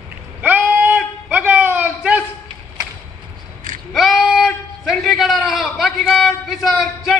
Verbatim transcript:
Sentry खड़ा रहा, बाकी गार्ड विसर्जन।